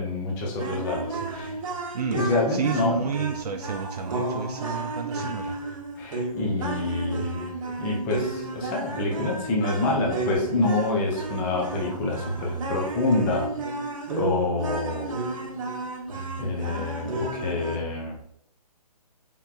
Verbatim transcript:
en muchos otros lados. Mm, sí, no, muy, se escucha mucho esa banda sonora. Y, y pues, o sea, la película sí no es mala, pues no es una película súper profunda o, eh, o que